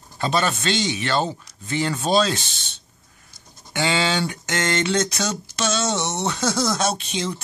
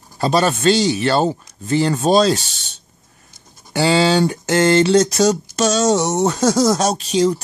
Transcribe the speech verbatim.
How about a V, yo? V in voice. And a little bow. How cute.